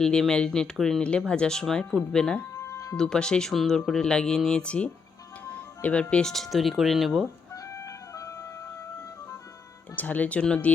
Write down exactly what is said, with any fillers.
দিয়ে ম্যারিনেট করে নিলে ভাজার সময় ফুটবে না। দুপাশেই সুন্দর করে লাগিয়ে নিয়েছি। এবার পেস্ট তৈরি করে নেব। ঝালের জন্য দিয়ে